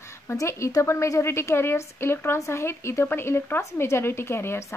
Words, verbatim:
म्हणजे इथं पण मेजॉरिटी कॅरियर्स इलेक्ट्रॉन्स आहेत, इथं पण इलेक्ट्रॉन्स मेजॉरिटी कॅरियर्स आहेत.